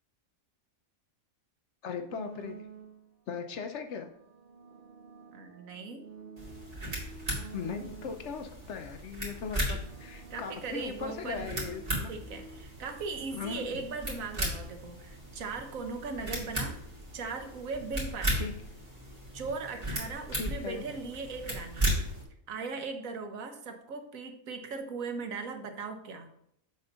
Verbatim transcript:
अरे बाप रे। अ, चेस है क्या? नहीं। नहीं तो क्या हो सकता है यार, ये तो मतलब काफी काफी करीब ऊपर हो से पर। गया है ये मतलब। ठीक है। काफी इजी है, हाँ। एक बार दिमाग लगाओ। देखो, चार कोनों का नगर बना, चार कुएं बिन पानी, ठीक। चोर अठारह उसमें ठीक है। बैठे लिए एक रानी। आया एक दरोगा, सबको पीट पीट कर कुएं में डाला, बताओ क्या।